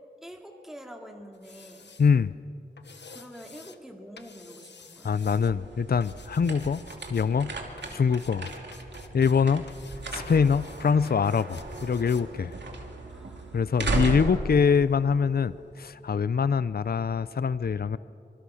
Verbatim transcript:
일곱 개라고 했는데 음. 그러면 일곱 개 뭐뭐 배우고 싶은 거야? 아, 나는 일단 한국어, 영어, 중국어, 일본어, 스페인어, 프랑스어, 아랍어 이렇게 일곱 개. 그래서 이 일곱 개만 하면은 아 웬만한 나라 사람들이랑은